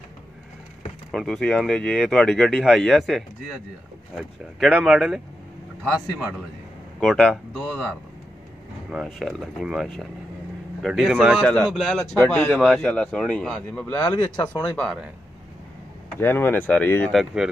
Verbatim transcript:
ਹੁਣ ਤੁਸੀਂ ਆਂਦੇ ਜੀ ਇਹ ਤੁਹਾਡੀ ਗੱਡੀ ਹਾਈ ਐ ਸੇ? ਜੀ ਹਾਂ ਜੀ। ਅੱਛਾ ਕਿਹੜਾ ਮਾਡਲ ਹੈ? ਅਠਾਸੀ ਮਾਡਲ ਹੈ ਜੀ। ਕੋਟਾ ਦੋ ਹਜ਼ਾਰ ਦਾ। ਮਾਸ਼ਾਅੱਲਾ ਜੀ ਮਾਸ਼ਾਅੱਲਾ। ਗੱਡੀ ਤੇ माशाल्लाह ਗੱਡੀ ਤੇ माशाल्लाह सोहनी है। हां जी मैं बलैल भी अच्छा सोहना ही पा रहे हैं। जेन्युइन है सारे ये जी तक फिर